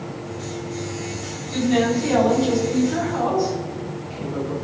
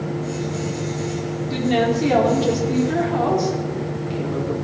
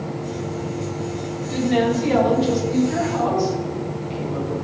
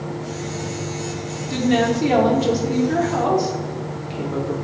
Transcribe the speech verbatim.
Did Nancy Ellen just leave her house? Okay, bye-bye.